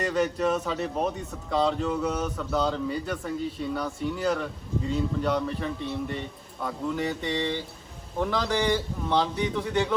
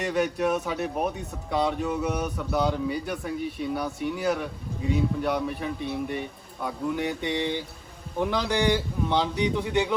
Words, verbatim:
ਵਿੱਚ ਸਾਡੇ ਬਹੁਤ ਹੀ ਸਤਿਕਾਰਯੋਗ ਸਰਦਾਰ major Singh ji Sheena senior green Punjab mission team ਦੇ ਆਗੂ ਨੇ, ਤੇ ਉਹਨਾਂ ਦੇ ਮਨ ਦੀ ਤੁਸੀਂ ਦੇਖ ਲਓ